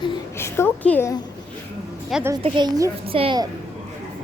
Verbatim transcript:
штуки. Я навіть таке їв, це